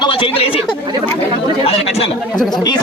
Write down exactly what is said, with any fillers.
చేయించలేసి అదే ఖచ్చితంగా